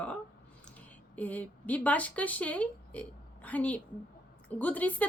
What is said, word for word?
Bir başka şey, hani Goodreads'te